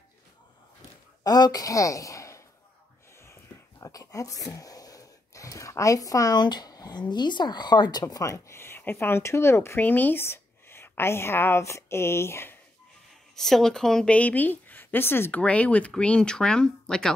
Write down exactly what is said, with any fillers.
Okay. Okay, that's... I found, and these are hard to find, I found two little preemies. I have a silicone baby. This is gray with green trim, like a